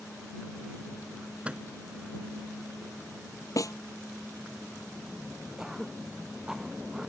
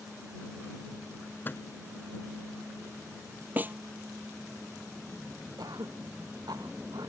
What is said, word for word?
(no speech)